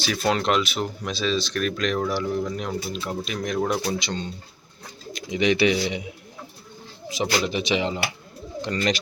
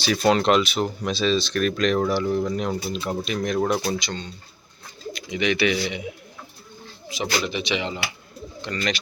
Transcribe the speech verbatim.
ఈ phone calls మెసేజెస్కి reply ఇవ్వడాలు ఇవన్నీ ఉంటుంది కాబట్టి మీరు కూడా కొంచెం ఇదైతే సపోర్ట్ అయితే చేయాలా. నెక్స్ట్